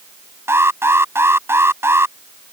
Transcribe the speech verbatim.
(no speech)